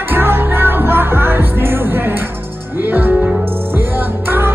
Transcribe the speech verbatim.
Count now while I'm still here. Yeah.